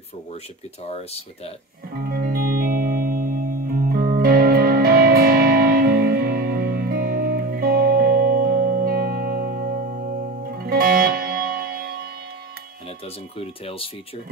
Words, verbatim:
for worship guitarists with that. And it does include a tails feature.